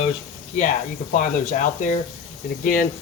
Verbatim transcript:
those, yeah, you can find those out there. And again,